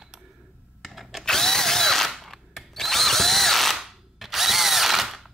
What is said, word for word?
(no speech)